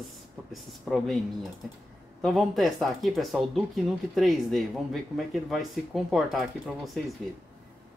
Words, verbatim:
esses probleminhas, né? Então vamos testar aqui, pessoal, o Duke Nukem três D. Vamos ver como é que ele vai se comportar aqui para vocês verem.